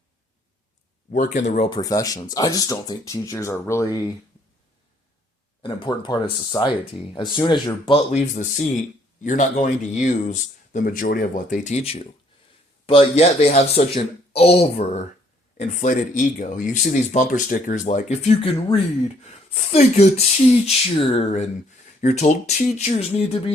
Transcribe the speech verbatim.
work in the real professions. I just don't think teachers are really an important part of society. As soon as your butt leaves the seat, you're not going to use the majority of what they teach you. But yet they have such an over inflated ego. You see these bumper stickers like, if you can read, think a teacher. And you're told teachers need to be